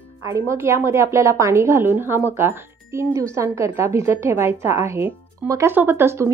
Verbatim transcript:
आणि मग यामध्ये आपल्याला पाणी घालून हा मका तीन दिवसांकरता भिजत ठेवायचा आहे. मक्यासोबतच तुम्ही